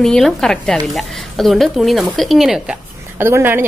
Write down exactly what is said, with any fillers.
നീളം കറക്റ്റ് ആവില്ല. അതുകൊണ്ട് തുണി നമുക്ക് ഇങ്ങനെ വെക്കാം. അതുകൊണ്ടാണ്